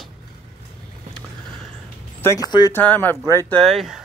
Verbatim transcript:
Thank you for your time. Have a great day.